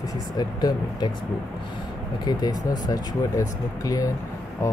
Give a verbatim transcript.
This is a term in textbook. Okay, there is no such word as nuclear or